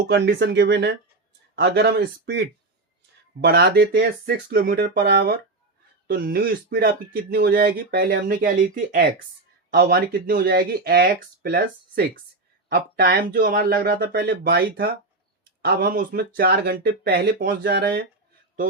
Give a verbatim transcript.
Condition given है, अगर हम स्पीड बढ़ा देते हैं सिक्स किलोमीटर पर आवर तो न्यू स्पीड आपकी कितनी हो जाएगी, पहले हमने क्या ली थी x, अब हमारी कितनी हो जाएगी x प्लस सिक्स। अब टाइम जो हमारा लग रहा था पहले बाई था, अब हम उसमें चार घंटे पहले पहुंच जा रहे हैं, तो